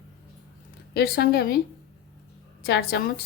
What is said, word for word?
এর সঙ্গে আমি চার চামচ